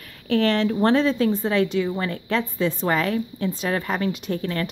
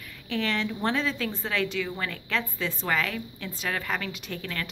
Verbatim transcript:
And one of the things that I do when it gets this way, instead of having to take an